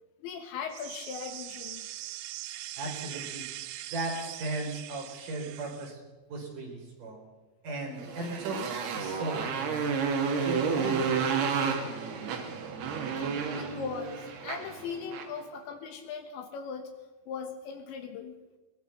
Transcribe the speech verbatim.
We had a shared vision. Absolutely. That sense of shared purpose was really strong. And Enzo is so relatable. It was, and the feeling of accomplishment afterwards was incredible.